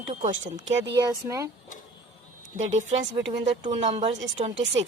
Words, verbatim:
to question क्या दिया है उसमें, the difference between the two numbers is twenty six,